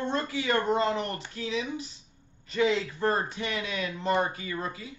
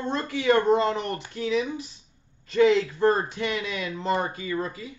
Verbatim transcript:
Rookie of Ronald Keenan's, Jake Virtanen, marquee rookie.